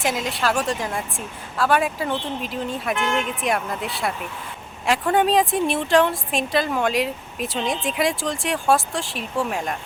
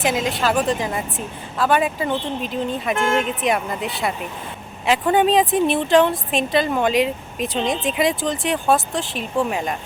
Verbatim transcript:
চ্যানেলে স্বাগত জানাচ্ছি। আবার একটা নতুন ভিডিও নিয়ে হাজির হয়ে গেছি আপনাদের সাথে। এখন আমি আছি নিউ টাউন সেন্ট্রাল মলের পেছনে, যেখানে চলছে হস্তশিল্প মেলা।